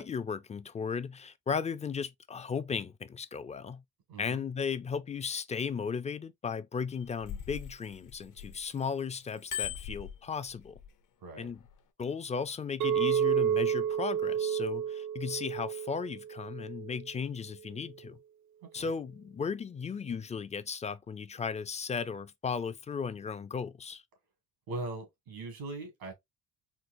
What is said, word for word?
you're working toward rather than just hoping things go well. Hmm. And they help you stay motivated by breaking down big dreams into smaller steps that feel possible. Right. And goals also make it easier to measure progress so you can see how far you've come and make changes if you need to. Okay. So, where do you usually get stuck when you try to set or follow through on your own goals? Well, usually I